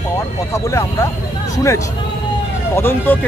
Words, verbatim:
পাওয়ার কথা বলে আমরা শুনেছি। তদন্ত